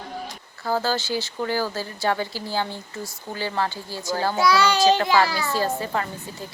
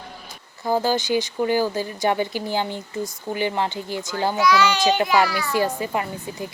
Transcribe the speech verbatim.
খাওয়া দাওয়া শেষ করে ওদের জাবেরকে নিয়ে আমি একটু স্কুলের মাঠে গিয়েছিলাম। ওখানে হচ্ছে একটা ফার্মেসি আছে, ফার্মেসি থেকে